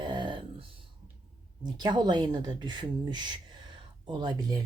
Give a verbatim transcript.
e, nikah olayını da düşünmüş olabilir.